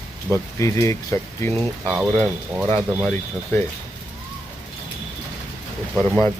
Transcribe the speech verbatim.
ભક્તિથી એક શક્તિનું આવરણ ઓરા તમારી થશે. પરમાત્મા